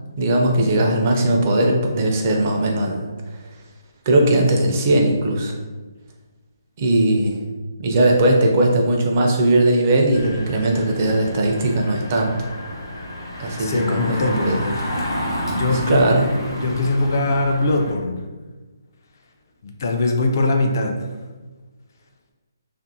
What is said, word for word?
Digamos que llegas al máximo poder, debe ser más o menos, creo que antes del cien incluso. Y, y ya después te cuesta mucho más subir de nivel y el incremento que te da de estadística no es tanto. Así Sí, que como como que, Temple. Yo, claro, yo quise jugar Bloodborne. Tal vez voy por la mitad.